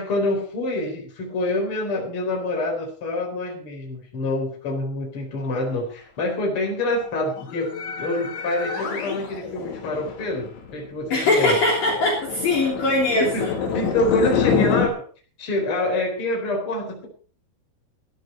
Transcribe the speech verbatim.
Quando eu fui, ficou eu e minha, minha namorada, só nós mesmos. Não ficamos muito enturmados, não. Mas foi bem engraçado, porque eu parecia que eu estava naquele filme de farofeiro, que você conhece. Sim, conheço. Então, quando eu cheguei lá, che... é, quem abriu a porta